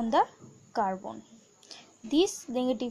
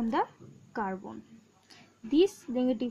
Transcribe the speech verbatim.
on the carbon. This negative